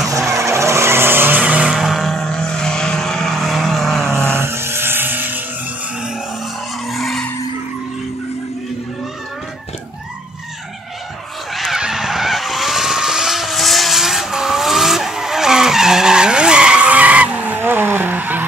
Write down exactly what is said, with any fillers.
(no speech)